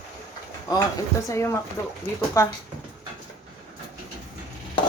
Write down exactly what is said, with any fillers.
Oh, ito sa'yo, Macdo. Dito ka.